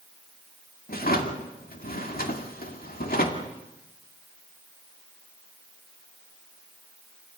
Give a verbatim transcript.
(no speech)